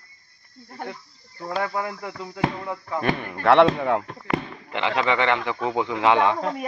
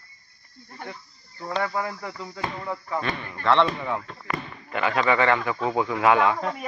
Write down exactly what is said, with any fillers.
सोडायपर्यंत तुमचं तेवढंच काम. घाला तुमचं काम. तर अशा प्रकारे आमचा कूप बसून झाला.